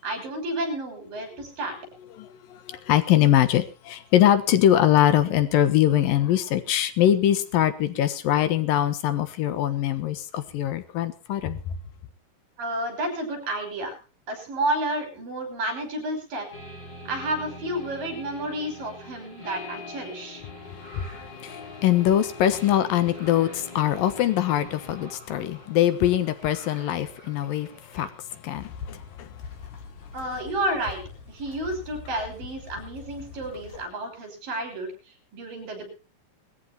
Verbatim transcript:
I don't even know where to start. I can imagine. You'd have to do a lot of interviewing and research. Maybe start with just writing down some of your own memories of your grandfather. Uh, that's a good idea. A smaller, more manageable step. I have a few vivid memories of him that I cherish. And those personal anecdotes are often the heart of a good story. They bring the person life in a way facts can't. Uh, you're right. He used to tell these amazing stories about his childhood during the